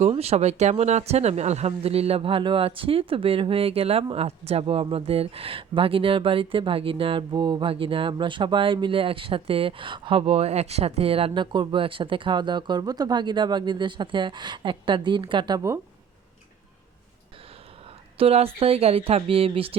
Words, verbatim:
আলাইকুম, সবাই কেমন আছেন? আমি আলহামদুলিল্লাহ ভালো আছি। তো বের হয়ে গেলাম, আজ যাব আমাদের ভাগিনার বাড়িতে। ভাগিনার বউ, ভাগিনা আমরা সবাই মিলে একসাথে হব, একসাথে রান্না করব, একসাথে খাওয়া দাওয়া করব। তো ভাগিনা ভাগ্নিদের সাথে একটা দিন কাটাবো। তো রাস্তায় গাড়ি থামিয়ে মিষ্টি